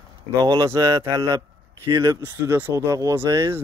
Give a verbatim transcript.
Xudo xolasa tanlab kelib ustida savdo qilib olsangiz